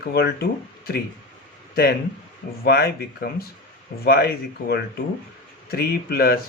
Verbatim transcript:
equal to three. Then y becomes y is equal to three plus